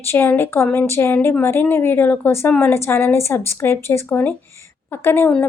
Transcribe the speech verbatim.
చేయండి, కామెంట్ చేయండి. మరిన్ని వీడియోల కోసం మన ఛానల్ని సబ్స్క్రైబ్ చేసుకొని పక్కనే ఉన్న